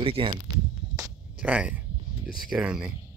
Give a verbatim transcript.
Do it again. Try it. You're just scaring me.